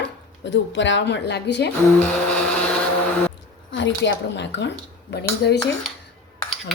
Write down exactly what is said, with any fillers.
બધું ઉપર આવવા લાગ્યું છે. આ રીતે આપણું માખણ બની ગયું છે.